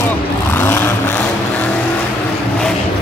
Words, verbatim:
(no speech)